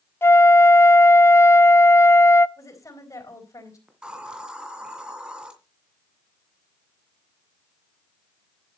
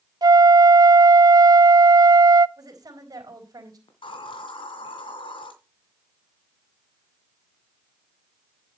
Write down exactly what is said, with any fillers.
Was it some of their old furniture?